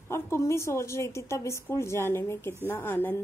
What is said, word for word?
और कुम्मी सोच रही थी तब स्कूल जाने में कितना आनंद